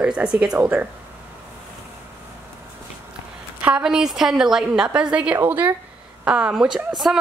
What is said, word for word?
as he gets older. Havanese tend to lighten up as they get older, um, which some